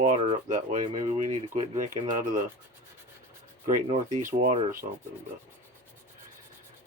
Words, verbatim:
water up that way. Maybe we need to quit drinking out of the Great Northeast water or something. But